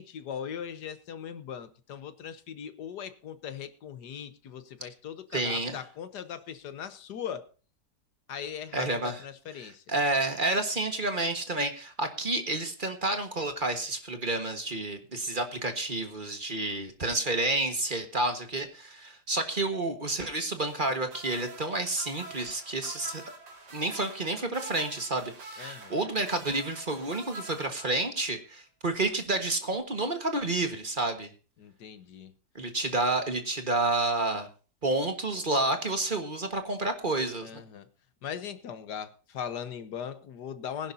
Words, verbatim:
igual eu e a Jéssica é o mesmo banco, então vou transferir ou é conta recorrente, que você faz todo o cadastro da conta da pessoa na sua, aí é rápido a transferência. É, era assim antigamente também. Aqui eles tentaram colocar esses programas, de, esses aplicativos de transferência e tal, não sei o quê, só que o, o serviço bancário aqui ele é tão mais simples que esses... Nem foi, que nem foi pra frente, sabe? Uhum. O do Mercado Livre foi o único que foi pra frente, porque ele te dá desconto no Mercado Livre, sabe? Entendi. Ele te dá, ele te dá pontos lá que você usa pra comprar coisas, uhum. né? Mas então, Gá, falando em banco, vou dar uma